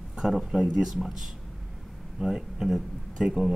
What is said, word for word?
cut off like this much, right? And then take on